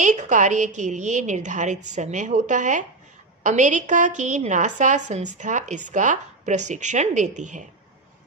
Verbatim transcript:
एक कार्य के लिए निर्धारित समय होता है। अमेरिका की नासा संस्था इसका प्रशिक्षण देती है।